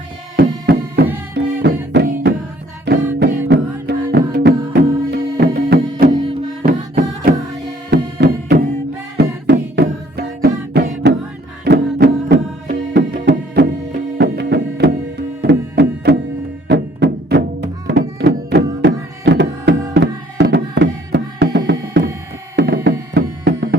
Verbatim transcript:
(no speech)